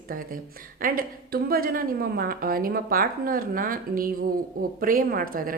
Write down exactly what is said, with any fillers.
ಇದೆ. ಆ್ಯಂಡ್ ತುಂಬ ಜನ ನಿಮ್ಮ ಮಾ ನಿಮ್ಮ ಪಾರ್ಟ್ನರ್ನ ನೀವು ಪ್ರೇ ಮಾಡ್ತಾ ಇದ್ದಾರೆ.